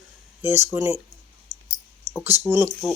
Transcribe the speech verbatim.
వేసుకొని ఒక స్పూన్ ఉప్పు,